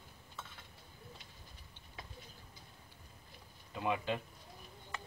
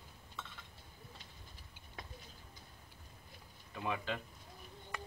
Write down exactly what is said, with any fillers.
टमाटर,